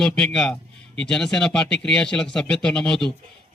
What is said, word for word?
గోప్యంగా ఈ జనసేన పార్టీ క్రియాశీలక సభ్యత్వ నమోదు